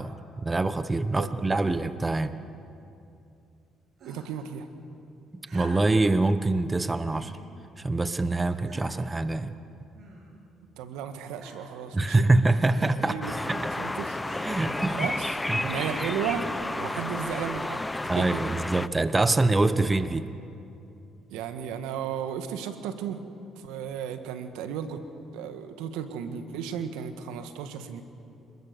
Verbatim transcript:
ده لعبة خطيرة، من أخطر اللعب اللي لعبتها يعني. ايه تقييمك ليها؟ والله ممكن تسعة من عشرة، عشان بس النهاية ما كانتش أحسن حاجة يعني. طب لا ما تحرقش بقى، خلاص ماشي. ما تحرقش. النهاية حلوة ومحدش زعلان منك. أيوه بالظبط. أنت أصلا وقفت فين فيه؟ يعني انا وقفت في شابتر اتنين، ف- كان تقريبا كنت توتال كومبليشن كانت خمستاشر في المية.